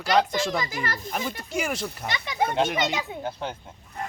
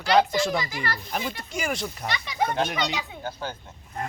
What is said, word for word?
কাট ওষুধ আনতে আমি বলছি কি ওষুধ খা